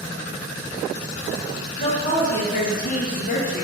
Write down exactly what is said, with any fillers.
The Holy Virgin